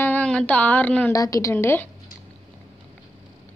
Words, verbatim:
ഞാൻ അങ്ങനത്തെ ആറെണ്ണം ഉണ്ടാക്കിയിട്ടുണ്ട്.